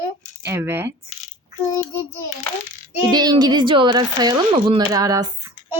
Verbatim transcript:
Evet. Kırdıcı. Bir de İngilizce olarak sayalım mı bunları Aras?